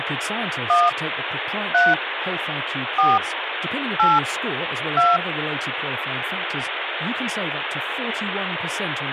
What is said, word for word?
selected scientists to take the proprietary Health I Q quiz. Depending upon your score, as well as other related qualifying factors, you can save up to forty-one percent on